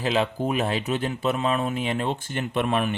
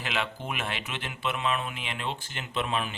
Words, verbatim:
રહેલા કુલ હાઇડ્રોજન પરમાણુની અને ઓક્સિજન પરમાણુની